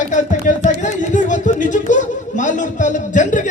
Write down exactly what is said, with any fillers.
ಕೆಲಸ ಆಗಿದೆ. ಇದು ಇವತ್ತು ನಿಜಕ್ಕೂ ಮಾಲೂರು ತಾಲೂಕು ಜನರಿಗೆ